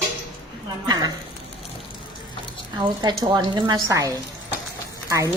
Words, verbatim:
เอากระชอนขึ้นมาใส่ใส่